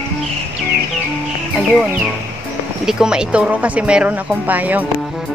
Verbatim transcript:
Ayun. Hindi ko maituro kasi meron akong payong.